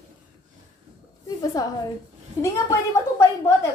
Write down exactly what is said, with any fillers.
Hindi pa sahod. Hindi nga pwede matubay bot eh.